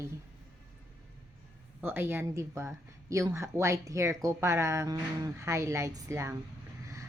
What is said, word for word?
O ayan, 'di ba? Yung white hair ko parang highlights lang.